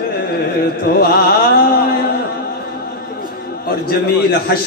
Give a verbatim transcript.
तो आया और जमील हश